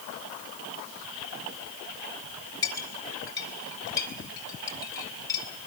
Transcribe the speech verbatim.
(no speech)